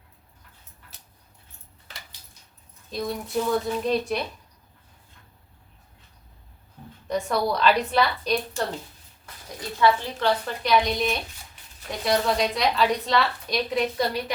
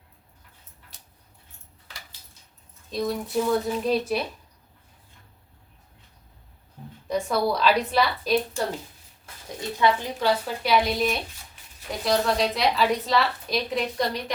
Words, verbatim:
ही उंची मोजून घ्यायची. तर सौ अडीचला एक कमी. तर इथं आपली क्रॉसपट्टी आलेली आहे, त्याच्यावर बघायचं आहे अडीचला एक रेघ कमी.